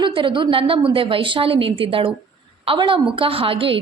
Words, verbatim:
ತೆರೆದು ನನ್ನ ಮುಂದೆ ವೈಶಾಲಿ ನಿಂತಿದ್ದಳು. ಅವಳ ಮುಖ ಹಾಗೆ